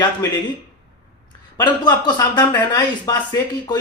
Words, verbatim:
मिलेगी। परंतु आपको सावधान रहना है इस बात से कि कोई